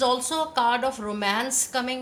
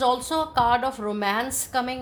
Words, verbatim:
Also a card of romance coming